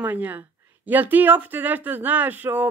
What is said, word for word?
И ti opšte nešto znaš o